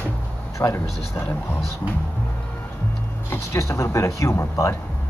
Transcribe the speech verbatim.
Try to resist that impulse. Hmm? It's just a little bit of humor, bud.